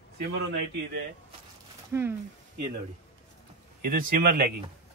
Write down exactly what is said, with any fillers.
Simmer nighty ಇದೆ. ಹ್ಮ್ ಇದು ನೋಡಿ, ಇದು ಸಿಮರ್ ಲೆಗ್ಗಿಂಗ್.